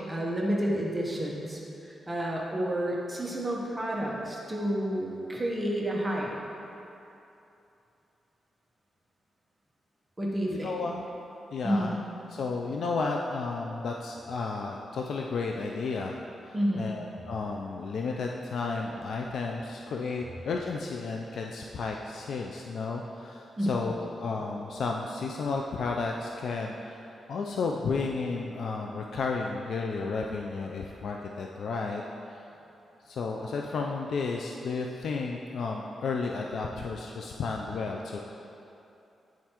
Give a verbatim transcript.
uh, limited editions uh, or seasonal products to create a hype. What do you think? So, uh, yeah. Mm-hmm. So you know what? Um, that's a totally great idea. And Mm-hmm. um, limited time items create urgency and can spike sales. You know. So Mm-hmm. um, some seasonal products can also bring in um, recurring yearly revenue if marketed right. So aside from this, do you think um, early adopters respond well to?